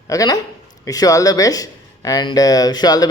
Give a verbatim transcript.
ఓకేనా? Wish you all the best and wish you all the